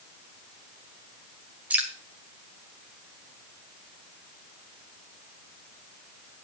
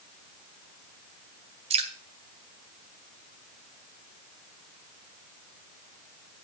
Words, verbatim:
(no speech)